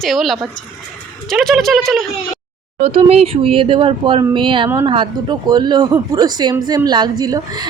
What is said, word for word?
লাফাচ্ছে ও লাফাচ্ছে চলো চলো চলো চলো। প্রথমেই শুইয়ে দেওয়ার পর মেয়ে এমন হাত দুটো করলো পুরো সেম সেম লাগছিল।